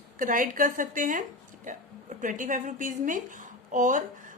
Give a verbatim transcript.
ride कर सकते हैं ट्वेंटी फाइव रुपीज़ में, और